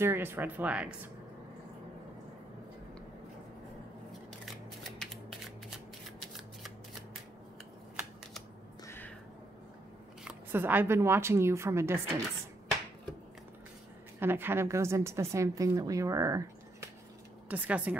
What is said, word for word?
serious red flags. It says, I've been watching you from a distance. And it kind of goes into the same thing that we were discussing